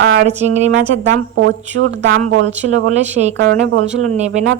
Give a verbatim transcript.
আর চিংড়ি মাছের দাম প্রচুর দাম বলছিল বলে সেই কারণে বলছিল নেবে না,